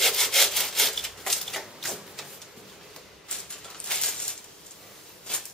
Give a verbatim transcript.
(no speech)